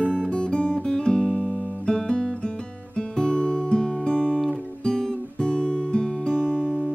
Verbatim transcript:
(no speech)